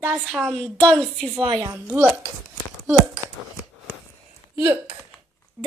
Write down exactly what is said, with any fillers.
That's how I'm done with FIFA I am. Look, look, look.